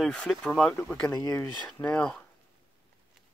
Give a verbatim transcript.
New flip remote that we're going to use now.